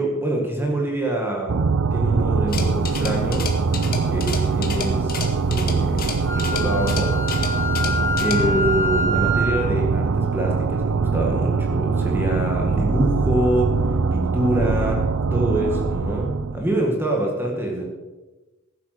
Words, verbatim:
Bueno, quizá en Bolivia tiene un nombre muy extraño, que es recordado, el, la materia de artes plásticas me gustaba mucho, sería dibujo, pintura, todo eso, ¿no? A mí me gustaba bastante